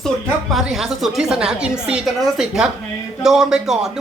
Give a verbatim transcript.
สุดครับปาฏิหาริย์สุดๆที่สนามอินซีย์จันทรสิทธิ์ครับโดนไปก่อน